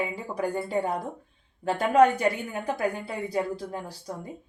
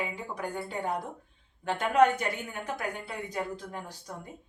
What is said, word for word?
ఒక ప్రజెంటే రాదు. గతంలో అది జరిగింది కనుక ప్రజెంట్లో ఇది జరుగుతుందని వస్తుంది.